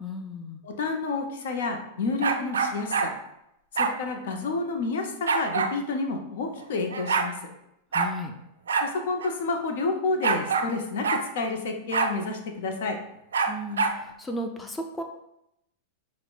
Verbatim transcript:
うん。ボタンの大きさや入力のしやすさ、それから画像の見やすさがリピートにも大きく影響します。はい。パソコンとスマホ両方でストレスなく使える設計を目指してください。うん。そのパソコン